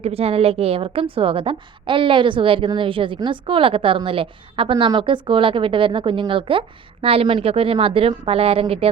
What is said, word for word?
YouTube ചാനലിലേക്ക് ഏവർക്കും സ്വാഗതം. എല്ലാവരും സുഖമായിരിക്കുന്നെന്ന് വിശ്വസിക്കുന്നു. സ്കൂളൊക്കെ തുറന്നില്ലേ, അപ്പം നമ്മൾക്ക് സ്കൂളൊക്കെ വിട്ട് വരുന്ന കുഞ്ഞുങ്ങൾക്ക് നാല് മണിക്കൊക്കെ ഒരു മധുരം പലഹാരം കിട്ടിയ